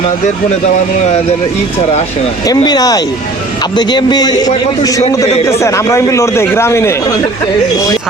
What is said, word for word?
আমাদের ফোনে তো আমার মনে হয় যেন ই ছাড়া আসে না, এমবি নাই। আপনি কি এমবি কত সুন্দর দেখতেছেন, আমরা এমবি লোড দেই গ্রামীণে।